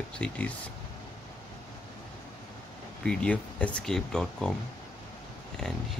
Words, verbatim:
website is p d f escape dot com, and